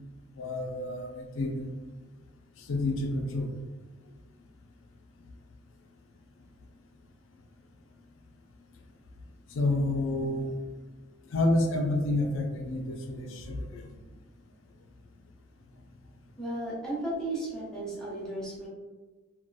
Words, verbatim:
while uh, maintaining strategic control. So, how does empathy affect a leader's relationship with their team? Well, empathy strengthens a leader's